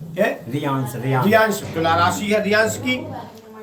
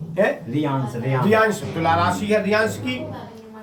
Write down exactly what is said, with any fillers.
है रियांश रियांश तुला राशि है रियांश की